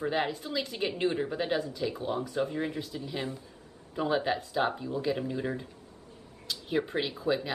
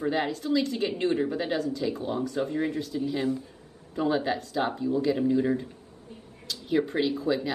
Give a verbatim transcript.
for that. He still needs to get neutered, but that doesn't take long. So if you're interested in him, don't let that stop you. We'll get him neutered here pretty quick. Now,